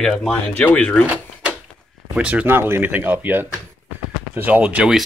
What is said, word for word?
We have mine and Joey's room, which there's not really anything up yet. There's all Joey's